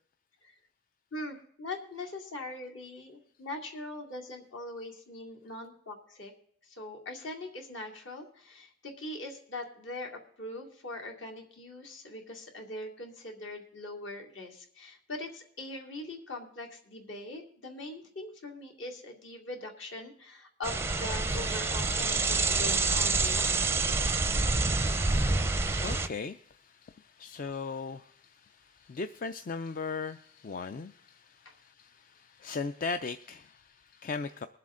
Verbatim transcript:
Hmm, not necessarily. Natural doesn't always mean non toxic. So, arsenic is natural. The key is that they're approved for organic use because they're considered lower risk. But it's a really complex debate. The main thing for me is the reduction of the overall chemical load on the lungs. Okay, so difference number one, synthetic chemical